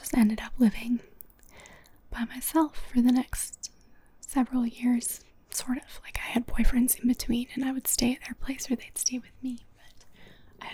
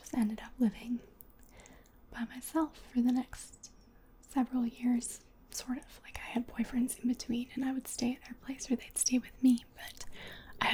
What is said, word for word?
just ended up living by myself for the next several years, sort of. Like, I had boyfriends in between, and I would stay at their place or they'd stay with me, but